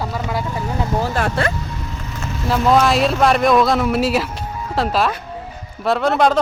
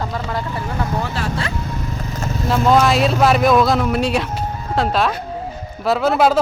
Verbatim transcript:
summer ಮಾಡಕತ್ತಾರ ನಮ್ಮ ಅವ್ವಂದ ಆತ ನಮ್ಮವ್ವ ಇರ್ಲಿ ಬಾರ್ಬಿ ಹೋಗೋಣ ಮನಿಗೆ ಅಂತ ಬರ್ಬನ್ ಬಾರ್ದು